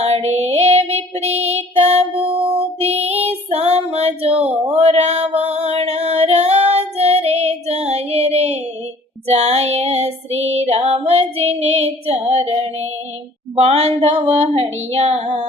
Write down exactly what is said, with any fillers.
વિપરીત બુદ્ધિ સમજો રાવણ રાજ રે જાય રે જાય શ્રી રામજીને ચરણે બાંધવ હણિયા